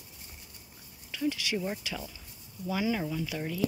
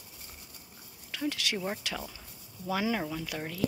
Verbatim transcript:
What time did she work till? one or one thirty?